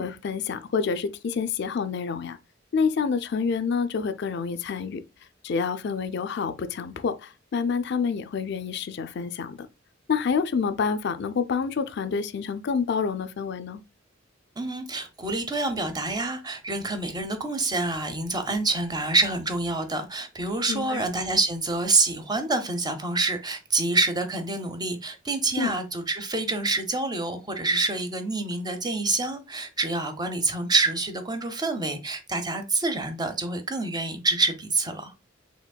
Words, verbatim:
分享，或者是提前写好内容呀，内向的成员呢就会更容易参与。只要氛围友好，不强迫，慢慢他们也会愿意试着分享的。那还有什么办法能够帮助团队形成更包容的氛围呢？嗯，鼓励多样表达呀，认可每个人的贡献啊，营造安全感啊是很重要的。比如说，明白。让大家选择喜欢的分享方式，及时的肯定努力，定期嗯。啊组织非正式交流，或者是设一个匿名的建议箱。只要啊管理层持续的关注氛围，大家自然的就会更愿意支持彼此了。